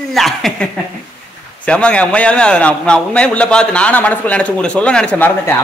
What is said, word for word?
செமங்க உண்மையாலுமே அதை நான் நான் உண்மையே உள்ள பார்த்து நானா மனசுக்குள்ள நினைச்சு உங்களுக்கு சொல்ல நினைச்ச மறந்துட்டேன்.